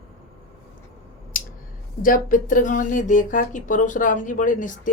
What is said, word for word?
जब पितृगण ने देखा कि परशुराम जी बड़े निस्तेज